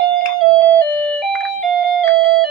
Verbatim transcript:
(no speech)